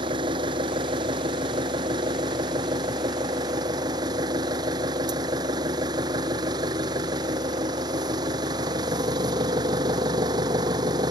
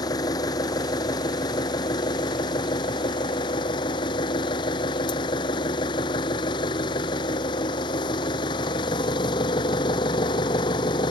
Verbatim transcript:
(no speech)